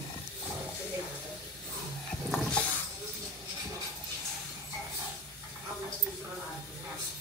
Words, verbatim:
(no speech)